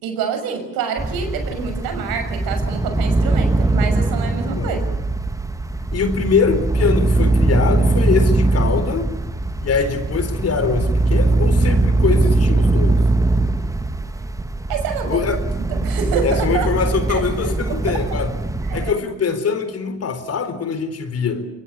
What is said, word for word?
Igualzinho. Claro que depende muito da marca e tal, como qualquer instrumento, mas o som é a mesma coisa. E o primeiro piano que foi criado foi esse de cauda, e aí depois criaram esse pequeno, ou sempre coexistiu os dois? Essa é uma boa pergunta. Essa é uma informação que talvez você não tenha, claro. É que eu fico pensando que no passado, quando a gente via